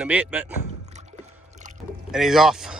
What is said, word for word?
a bit, but and he's off.